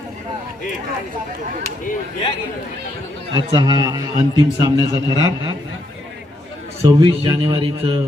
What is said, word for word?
आजचा हा अंतिम सामन्याचा करार सव्वीस जानेवारीचं